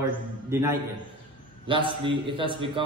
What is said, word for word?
or deny it. Lastly, it has become